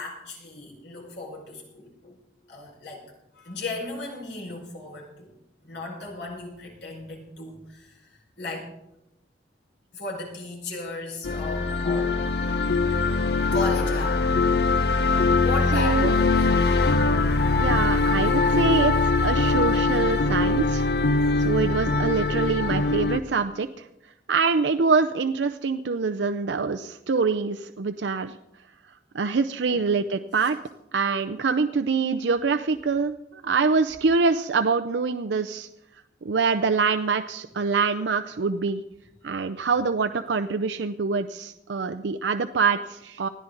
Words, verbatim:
actually look forward to school? Uh, like, genuinely look forward to, not the one you pretended to, like for the teachers or, or college hour. What kind? Yeah, I would say it's a social science. So it was uh, literally my favorite subject. And it was interesting to listen those stories which are a history related part. And coming to the geographical, I was curious about knowing this where the landmarks uh, landmarks would be and how the water contribution towards uh, the other parts of